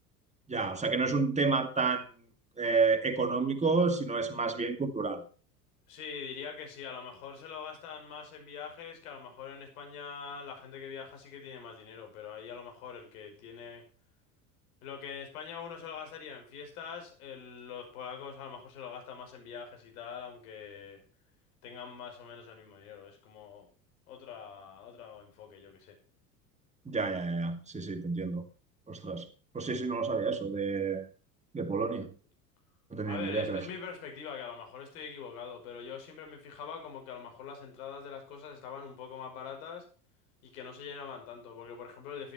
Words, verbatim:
Ya, o sea que no es un tema tan eh, económico, sino es más bien cultural. Sí, diría que sí, a lo mejor se lo gastan más en viajes, que a lo mejor en España la gente que viaja sí que tiene más dinero, pero ahí a lo mejor el que tiene... Lo que en España uno se lo gastaría en fiestas, el- los polacos a lo mejor se lo gastan más en viajes y tal, aunque tengan más o menos el mismo dinero. Es como otra, otro enfoque, yo que sé. Ya, ya, ya, ya. Sí, sí, te entiendo. Ostras. Pues sí, sí, no lo sabía eso de, de Polonia. No A tenía ni ver, idea es, que es mi eras. perspectiva, que a lo mejor estoy equivocado, pero yo siempre me fijaba como que a lo mejor las entradas de las cosas estaban un poco más baratas y que no se llenaban tanto, porque por ejemplo el de